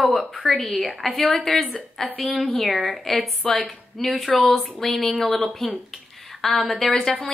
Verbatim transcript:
so pretty. I feel like there's a theme here. It's like neutrals leaning a little pink. Um, there was definitely